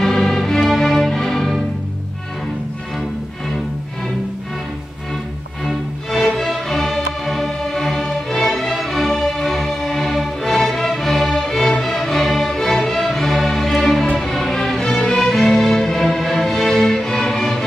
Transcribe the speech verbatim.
(no speech)